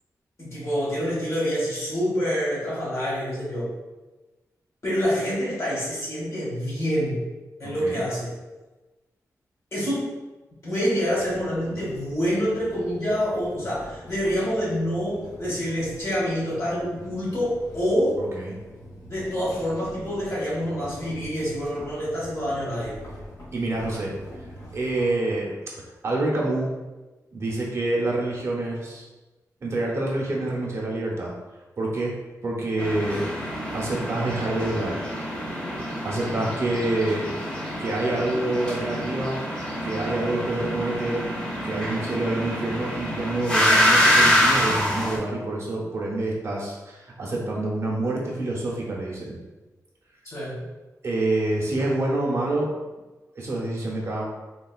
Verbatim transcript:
Y tipo, tiene un estilo de vida así súper estrafalario, qué sé yo. Pero la gente que está ahí se siente bien en lo que Ok. hace. Eso puede llegar a ser moralmente bueno, entre comillas, o, o sea, deberíamos de no decirles, che, amiguito, estás en un culto, o Ok. de todas formas, tipo, dejaríamos nomás vivir y decir, bueno, no le está haciendo daño a nadie. Y mira, José, eh, Albert Camus dice que la religión es, entregarte a la religión es renunciar a la libertad. ¿Por qué? Porque aceptas dejar de lugar, aceptas que, que hay algo negativo, que hay algo que te muerte, que hay un cielo y un infierno, y no, por eso, por ende, estás aceptando una muerte filosófica, le dicen. Sí. Eh, si es bueno o malo, eso es decisión de cada